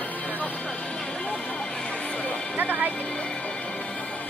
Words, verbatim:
中入ってるよ。